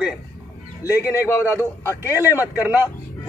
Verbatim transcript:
लेकिन एक बात बता दूं, अकेले मत करना।